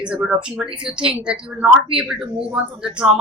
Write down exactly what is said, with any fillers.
is a good option. But if you think that you will not be able to move on from the trauma